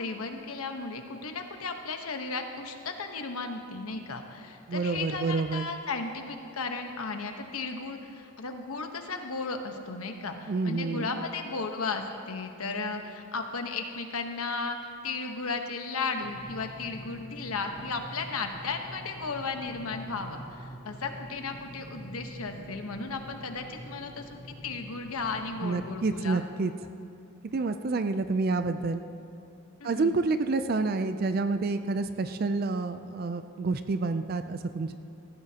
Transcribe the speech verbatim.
सेवन केल्यामुळे कुठे ना कुठे आपल्या शरीरात उष्णता निर्माण होते, नाही का? तर हे बरोबर, झालं आता बरोबर. सायंटिफिक कारण आणि आता तिळगुळ. आता गूळ कसा गोड असतो, नाही का? हं, म्हणजे हं. गुळामध्ये गोडवा असते. तर अ, आपण एकमेकांना तिळगुळाचे लाडू किंवा तिळगुळ दिला, की आपल्या नात्यांमध्ये गोडवा निर्माण व्हावा, असा कुठे ना कुठे उद्देश असेल. म्हणून आपण कदाचित म्हणत असू, की तिळगुळ घ्या आणि गोड-गोड नक्कीच, बोला. नक्कीच. किती मस्त सांगितलं तुम्ही याबद्दल. अजून कुठले-कुठले सण आहेत ज्याच्यामध्ये एखाद्या स्पेशल अ, अ, गोष्टी बनतात असं तुमच्या?